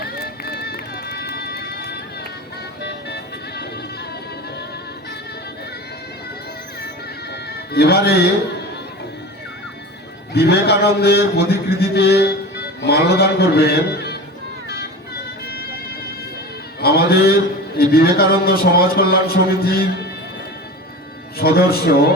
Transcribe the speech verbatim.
এবারে বিবেকানন্দের প্রতিকৃতিতে মাল্যদান করবেন আমাদের এই বিবেকানন্দ সমাজ কল্যাণ সমিতির সদস্য